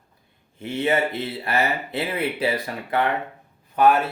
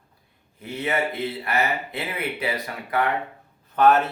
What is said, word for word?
Here is an invitation card for